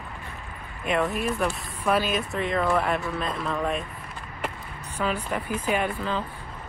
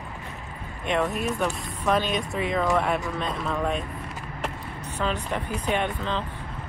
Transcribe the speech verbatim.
Yo, he's the funniest three-year-old I ever met in my life. Some of the stuff he say out his mouth.